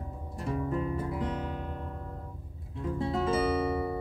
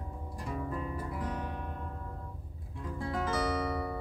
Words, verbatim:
(no speech)